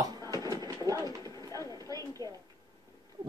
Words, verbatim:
That was, that was a clean kill.